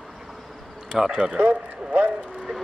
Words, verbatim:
हाँ अच्छा अच्छा।